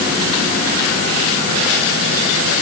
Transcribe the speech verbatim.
(no speech)